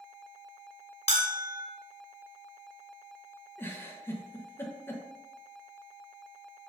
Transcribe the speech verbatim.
(no speech)